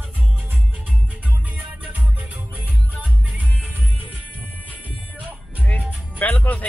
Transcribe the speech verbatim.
बिल्कुल सही।